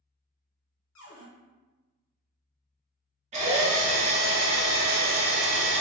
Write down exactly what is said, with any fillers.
(no speech)